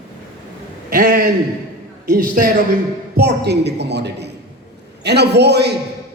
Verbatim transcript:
and instead of importing the commodity, and avoid